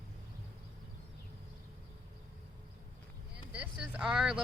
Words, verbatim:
And this is our